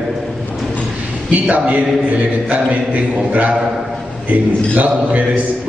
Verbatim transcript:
Y también elementalmente encontrar en las mujeres